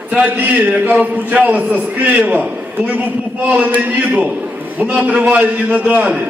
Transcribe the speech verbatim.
Ця дія, яка розпочалася з Києва, коли був попалений ідол, вона триває і надалі.